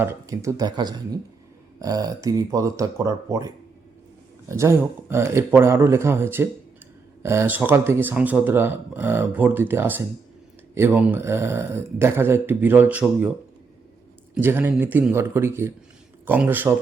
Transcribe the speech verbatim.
আর কিন্তু দেখা যায়নি তিনি পদত্যাগ করার পরে। যাই হোক, এরপরে আরও লেখা হয়েছে সকাল থেকে সাংসদরা ভোট দিতে আসেন এবং দেখা যায় একটি বিরল ছবিও, যেখানে নীতিন গডকরিকে কংগ্রেস